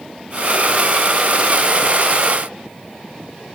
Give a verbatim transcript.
(no speech)